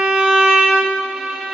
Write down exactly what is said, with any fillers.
(no speech)